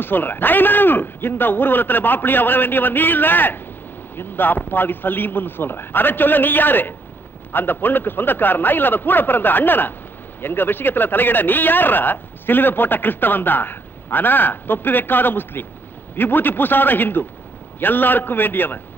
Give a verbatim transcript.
சொல்றேன். இந்த ஊர்வலத்துல மாப்பிள்ளையா வர வேண்டியவன் நீ இல்ல, இந்த அப்பாவி சலீம்னு சொல்றேன். அதை சொல்ல நீ யாரு? அந்த பொண்ணுக்கு சொந்தக்காரனா இல்ல அவ கூட பிறந்த அண்ணனா? எங்க விஷயத்துல தலையிட நீ யாரா? சிலுவை போட்ட கிறிஸ்தவன் தான், ஆனா தொப்பி வைக்காத முஸ்லிம், விபூதி பூசாத ஹிந்து, எல்லாருக்கும் வேண்டியவன்.